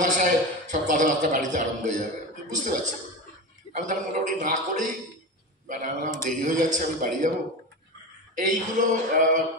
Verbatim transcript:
ভাষায় সব কথাবার্তা বাড়িতে আরম্ভ হয়ে যাবে, বুঝতে পারছি। আমি তাহলে মোটামুটি না করেই মানে আমার দেরি হয়ে যাচ্ছে, আমি বাড়ি যাবো, এইগুলো